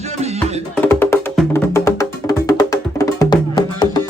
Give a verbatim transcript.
cemiyet.